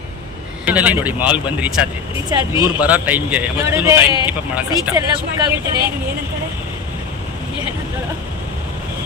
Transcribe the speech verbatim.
Finally ನೋಡಿ mall ಬಂದು reach ಆದ್ವಿ. ಇವ್ರು ಬರೋ ಟೈಮ್ಗೆ ಯಾವತ್ತೂ ಟೈಮ್ ಕೀಪ್ ಅಪ್ ಮಾಡೋಕೆ ಕಷ್ಟ.